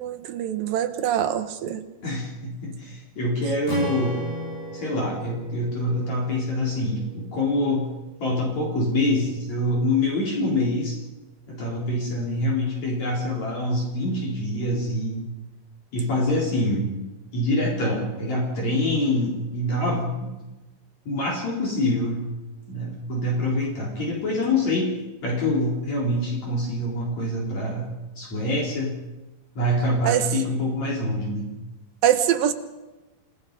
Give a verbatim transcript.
Muito lindo. Vai pra Áustria. Eu quero, sei lá, eu, eu, tô, eu tava pensando assim, tipo, como falta poucos meses, eu, no meu último mês, eu tava pensando em realmente pegar, sei lá, uns vinte dias e, e fazer assim, ir diretão, pegar trem e dar o máximo possível, né, pra poder aproveitar. Porque depois eu não sei, vai que eu realmente consigo alguma coisa para Suécia, vai acabar que fica Mas, um pouco mais longe, né? mas se você